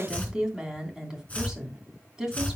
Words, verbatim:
identity of man and of person. Difference